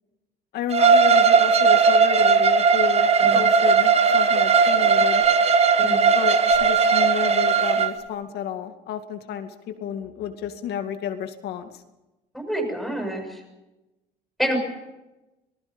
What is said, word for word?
I remember there was also this other lady who posted something that she needed, but she just never got a response at all. Oftentimes, people n- would just never get a response. Oh my gosh. And